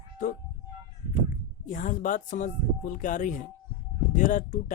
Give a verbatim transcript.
तो यहाँ बात समझ खुल के आ रही है। There are to